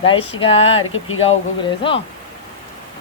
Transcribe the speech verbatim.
날씨가 이렇게 비가 오고 그래서